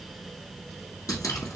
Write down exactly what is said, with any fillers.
(no speech)